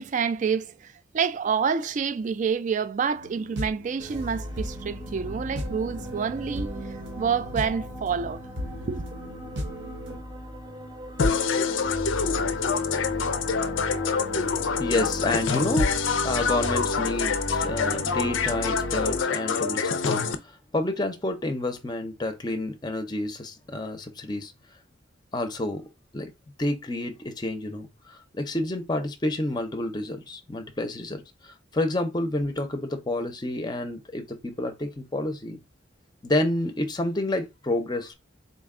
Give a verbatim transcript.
and tips like all shape behavior, but implementation must be strict, you know, like rules only work when followed. Yes, and you know, uh, governments need uh, data experts and public support. Public transport investment, uh, clean energy sus- uh, subsidies, also like they create a change. You know, like citizen participation, multiple results, multiplies results. For example, when we talk about the policy, and if the people are taking policy, then it's something like progress.